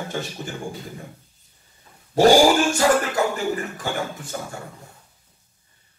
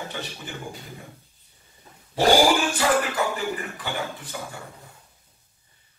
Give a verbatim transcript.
절 십구 절을 보게 되면 모든 사람들 가운데 우리는 가장 불쌍한 사람이다.